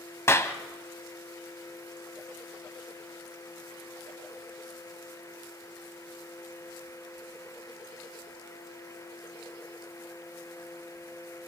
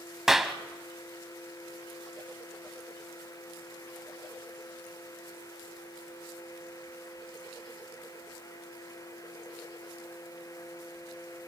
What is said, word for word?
(no speech)